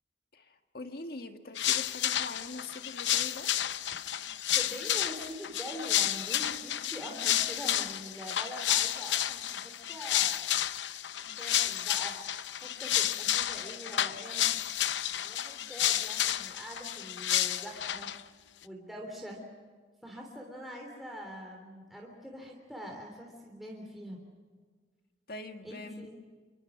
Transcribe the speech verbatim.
قولي لي بترتّبي حاجة معيّنة للصيف اللي جاي ده؟ تصدقيني هو الصيف الجاي يعني بنتي نفسي أخرج كده من البلد، عايزة أطلع في حتة ساحل بقى، حتة تبقى كده إيه روقان. الواحد تعب يعني من القعدة في الزحمة والدوشة، فحاسة إن أنا عايزة أروح كده حتة أفسي دماغي فيها. طيب آمم، انتي؟